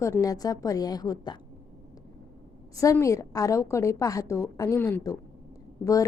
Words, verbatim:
करण्याचा पर्याय होता. समीर आरवकडे पाहतो आणि म्हणतो, बर